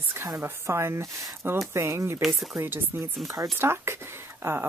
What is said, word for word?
It's kind of a fun little thing. You basically just need some cardstock, uh,